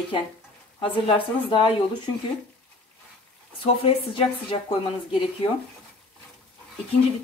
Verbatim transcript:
hazırlarsanız daha iyi olur. Çünkü sofraya sıcak sıcak koymanız gerekiyor. İkinci bir